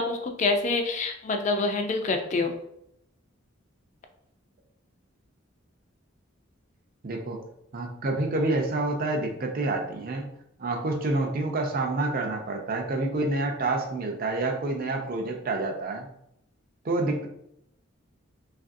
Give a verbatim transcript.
उसको कैसे मतलब हैंडल करते हो? देखो, कभी कभी ऐसा होता है, दिक्कतें आती हैं, अ, कुछ चुनौतियों का सामना करना पड़ता है, कभी कोई नया टास्क मिलता है या कोई नया प्रोजेक्ट आ जाता है। तो दिक,